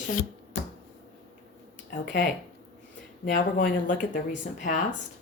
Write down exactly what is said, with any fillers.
Okay, now we're going to look at the recent past.